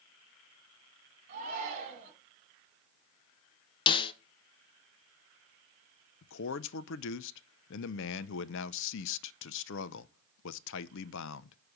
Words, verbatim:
The cords were produced, and the man who had now ceased to struggle was tightly bound.